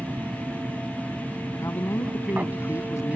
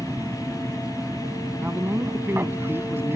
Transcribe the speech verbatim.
Now the name of the period defeat was